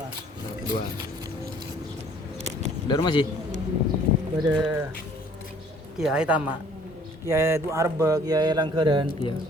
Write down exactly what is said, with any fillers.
Dua. Dari rumah sih? Dari Kiai Tama, Kiai Du Arba, Kiai Langgaran. Iya.